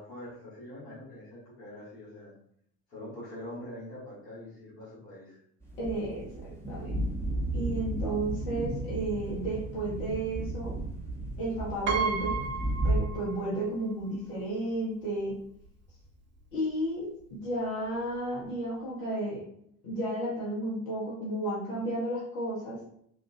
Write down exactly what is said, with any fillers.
fuerza, sí, yo me imagino que en esa época era así, o sea, solo por ser hombre venga para acá y sirva a su país. Exactamente. Y entonces, eh, después de eso, el papá vuelve, pero pues vuelve como muy diferente. Y ya, digamos como que ya adelantándome un poco, como van cambiando las cosas,